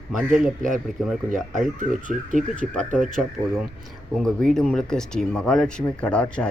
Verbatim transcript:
மஞ்சளில் பிள்ளையார் பிடிக்கிற மாதிரி கொஞ்சம் அழுத்தி வச்சு தீக்குச்சி பற்ற வச்சா போதும். உங்கள் வீடு முழுக்க ஸ்ரீ மகாலட்சுமி கடாட்சம்